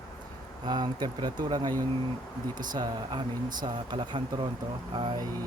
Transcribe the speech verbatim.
Ang temperatura ngayon dito sa amin sa Kalakhan, Toronto ay